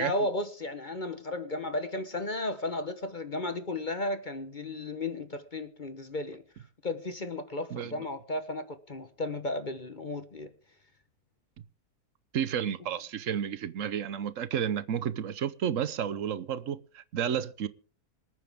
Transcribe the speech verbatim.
هو بص، يعني انا متخرج من الجامعه بقالي كام سنه، فانا قضيت فتره الجامعه دي كلها كان دي المين انترتينمنت بالنسبه لي يعني. وكان في سينما كلاب في ب- الجامعه وبتاع، فانا كنت مهتم بقى بالامور دي. في فيلم خلاص، في فيلم جه في دماغي، انا متاكد انك ممكن تبقى شفته، بس هقوله لك برضو. دالاس